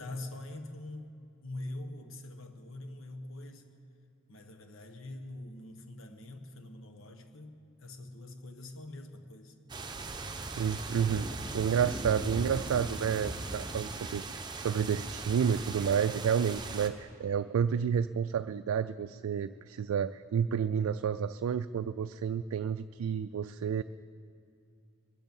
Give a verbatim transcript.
tá só entre um, um eu observador e um eu coisa. Mas, na verdade, num, num fundamento fenomenológico, essas duas coisas são a mesma coisa. Uhum. Engraçado, engraçado, né? Tá falando sobre, sobre destino e tudo mais, realmente, né? É, o quanto de responsabilidade você precisa imprimir nas suas ações quando você entende que você